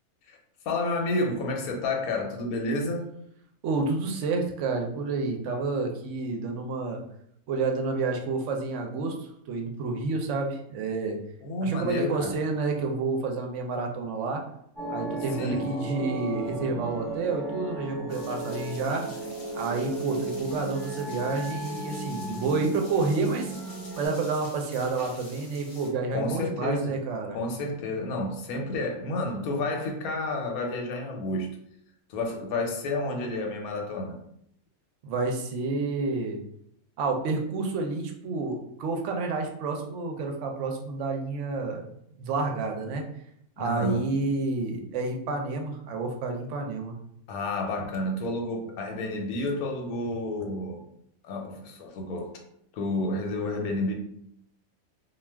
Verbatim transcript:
Fala, meu amigo, como é que você tá, cara? Tudo beleza? Ô, tudo certo, cara, por aí. Tava aqui dando uma olhada na viagem que eu vou fazer em agosto. Tô indo pro Rio, sabe? É, Ô, acho que eu comentei maneiro, com cara. você, né, que eu vou fazer uma meia maratona lá. Aí tô terminando aqui Sim. de reservar o hotel e tudo, né? Já comprei a passagem já. Aí, pô, tô empolgadão nessa viagem e assim, vou ir pra correr, mas vai dar pra dar uma passeada lá também, né? E, pô, viajar é Com bom demais, né, certeza. cara? Com certeza. Não, sempre é. Mano, tu vai ficar, vai viajar em agosto. Tu vai, vai ser onde ele é a minha maratona? Vai ser. Ah, o percurso ali, tipo, que eu vou ficar, na verdade, próximo, eu quero ficar próximo da linha de largada, né? Aham. Aí é em Ipanema, aí eu vou ficar ali em Ipanema. Ah, bacana. Tu alugou Airbnb ou tu alugou. Ah, só alugou. Tu reservou Airbnb?